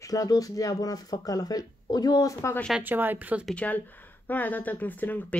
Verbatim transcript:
și la două sute de abonați să fac ca la fel. Eu o să fac așa ceva episod special. Nu mai uitat să-mi strâng pe